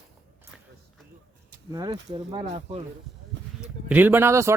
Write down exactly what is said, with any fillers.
reel બનાવતો